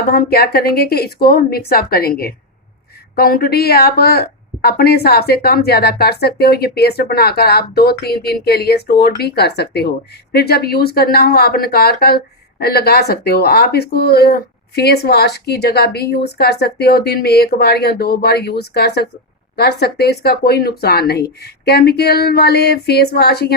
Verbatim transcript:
अब हम क्या करेंगे कि इसको मिक्स अप करेंगे। क्वांटिटी आप अपने हिसाब से कम ज़्यादा कर सकते हो। ये पेस्ट बनाकर आप दो तीन दिन के लिए स्टोर भी कर सकते हो, फिर जब यूज़ करना हो आप निकाल कर लगा सकते हो। आप इसको फेस वॉश की जगह भी यूज़ कर सकते हो, दिन में एक बार या दो बार यूज़ कर सक कर सकते हो, इसका कोई नुकसान नहीं। केमिकल वाले फेस वॉश